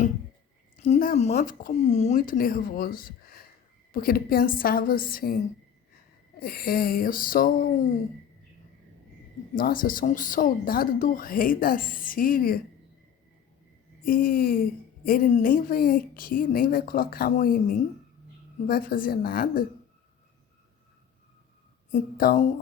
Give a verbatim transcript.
Naamã ficou muito nervoso, porque ele pensava assim, é, eu sou, nossa, eu sou um soldado do rei da Síria, e ele nem vem aqui, nem vai colocar a mão em mim, não vai fazer nada. Então,